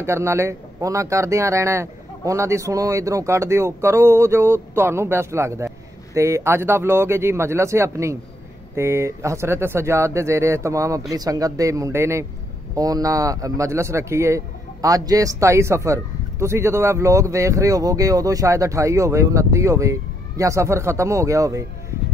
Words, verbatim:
करन वाले उन्हां करदियां रहना, उन्हां दी सुनो इधरों कढ़ दिओ, करो जो तुहानूं बेस्ट लगदा है। ते अज दा व्लॉग है जी मजलिस है अपनी, ते हसरत सजाद दे ज़ेरे तमाम अपनी संगत दे मुंडे ने उन्हां मजलिस रखी है। अज सताई सफर, तुसीं जदों यह व्लॉग वेख रहे होवोगे उदों शायद अठाई होवे, उनती होवे या सफ़र खत्म हो गया होवे।